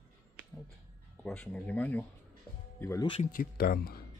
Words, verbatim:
Вот, к вашему вниманию, Evolution Titan.